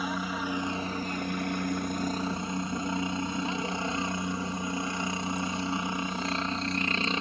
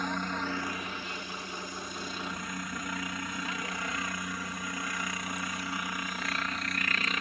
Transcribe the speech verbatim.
(no speech)